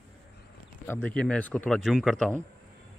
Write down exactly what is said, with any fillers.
अब देखिए मैं इसको थोड़ा जूम करता हूँ।